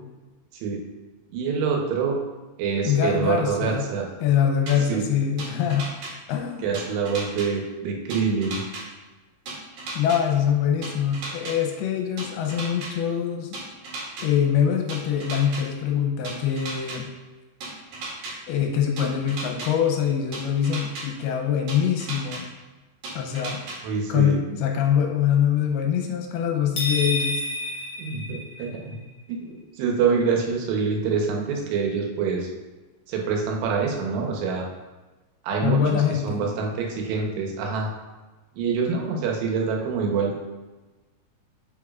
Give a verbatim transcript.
Sí. Y el otro es Gal Eduardo Garza. Garza, Eduardo Garza, sí, sí. que hace la voz de, de Krillin. No, esos son buenísimos. Es que ellos hacen muchos eh, memes porque la gente les pregunta que, eh, que se pueden decir tal cosa y ellos lo dicen y queda buenísimo. O sea, Uy, sí. con, sacan unos memes buenísimos con las voces de ellos. Sí, está muy gracioso y lo interesante es que ellos pues se prestan para eso, ¿no? O sea, hay muy muchos que son bastante exigentes, ajá, y ellos no, o sea, sí les da como igual.